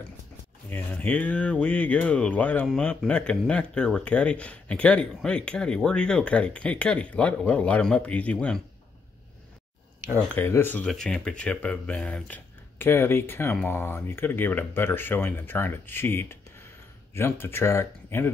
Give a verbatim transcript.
And here we go. Light them up neck and neck there with Caddy. And Caddy, hey Caddy, where do you go, Caddy? Hey Caddy, light it. Well, light them up, easy win. Okay, this is the championship event. Caddy, come on. You could have gave it a better showing than trying to cheat. Jump the track, ended